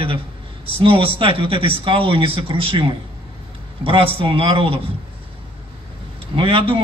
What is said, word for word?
снова стать вот этой скалой несокрушимой, братством народов. Но я думаю,